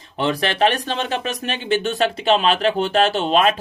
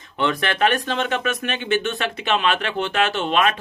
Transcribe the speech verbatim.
और सैंतालीस नंबर का प्रश्न है कि विद्युत शक्ति का मात्रक होता है तो वाट